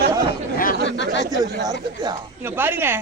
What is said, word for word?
இங்க பாருங்க